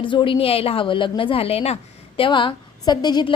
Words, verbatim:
जोडीने यायला हवं, लग्न झालंय ना. तेव्हा सत्यजितला